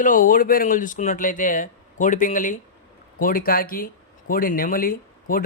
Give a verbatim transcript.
ఇందులో ఓడి పేరు రంగులు చూసుకున్నట్లయితే కోడి పింగళి, కోడి కాకి, కోడి నెమలి,